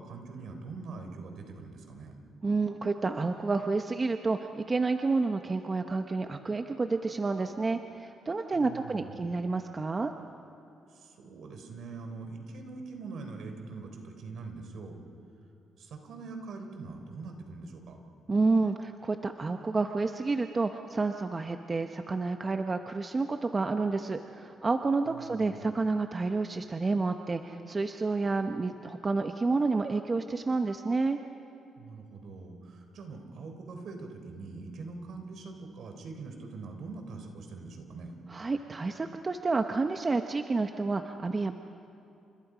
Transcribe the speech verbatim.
環境にはどんな影響が出てくるんですかね？うん、こういった青子が増えすぎると、池の生き物の健康や環境に悪影響が出てしまうんですね。どの点が特に気になりますか？そうですね。あの、池の生き物への影響というのがちょっと気になるんですよ。魚やカエルというのはどうなってくるんでしょうか？うん、こういった青子が増えすぎると酸素が減って魚やカエルが苦しむことがあるんです。青子の毒素で魚が大量死した例もあって、水槽や水他の生き物にも影響してしまうんですね。なるほど。じゃあ、あの、青子が増えた時に池の管理者とか地域の人というのはどんな対策をしてるんでしょうかね？はい、対策としては管理者や地域の人は網や